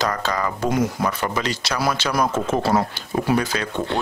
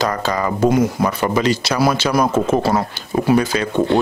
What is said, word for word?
ta ka bomu marifa bali caman caman ko ko kɔnɔ o kun bɛ fɛ ko